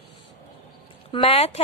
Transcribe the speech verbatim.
math